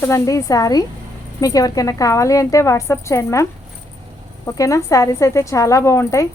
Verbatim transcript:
అండి ఈ శారీ మీకు ఎవరికైనా కావాలి అంటే వాట్సాప్ చేయండి మ్యామ్. ఓకేనా? శారీస్ అయితే చాలా బాగుంటాయి.